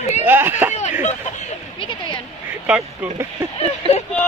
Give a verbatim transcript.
Mikä toi on? Kakku.